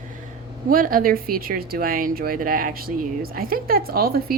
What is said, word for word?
What other features do I enjoy that I actually use? I think that's all the features